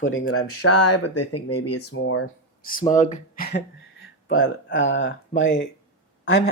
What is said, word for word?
putting that I'm shy, but they think maybe it's more smug. But uh, my I'm